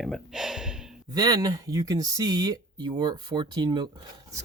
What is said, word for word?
damn it. Then you can see your fourteen mil.